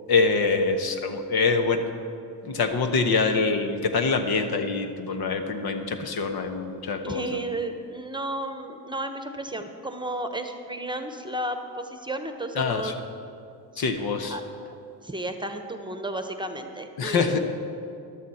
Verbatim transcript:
Es, eh, bueno, o sea, ¿cómo te diría el, qué tal el ambiente ahí? Tipo, no hay, no hay mucha presión, no hay mucha cosa. Eh, no, no hay mucha presión. Como es freelance la posición, entonces Ah, sí, vos, sí, ah, vos. sí, estás en tu mundo básicamente. Y